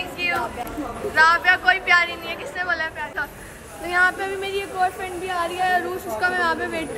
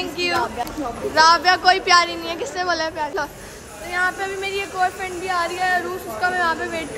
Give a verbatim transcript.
Thank you. Rabia कोई प्यारी नहीं है, किससे बोला है प्यारी। तो यहाँ पे अभी मेरी एक और फ्रेंड भी आ रही है रूस, उसका मैं यहाँ पे वेट